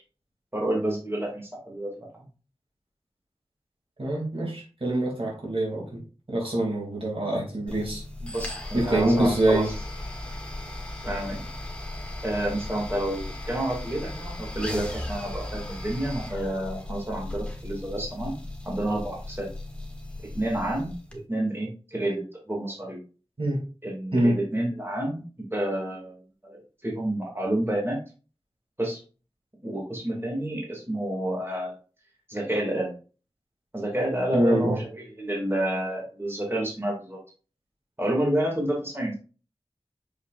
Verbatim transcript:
فاقول بس بيقول لك مساحة دلوقتي ولا حاجة. تمام ماشي، اتكلم أكتر عن الكلية بقى وكده، الأقسام الموجودة على تدريس، بص احنا بيقيموك مثلا إزاي؟ خلاص. تمام. آه، مثلا انت لو الجامعة ولا كلية، لو كلية هندسة احنا هنبقى فاهم الدنيا. احنا إحنا مثلا عندنا في كلية الذكاء الصناعي عندنا أربع أقسام، اتنين عام واتنين إيه كريدت بمصاريف. مم. ال- مم. الاتنين العام ب- فيهم علوم بيانات قسم، وقسم تاني اسمه آه، ذكاء الآلة. ذكاء الآلة ده اللي تمام هو أه. شبيه لل- للذكاء الاصطناعي بالظبط. علوم البيانات والداتا ساينس.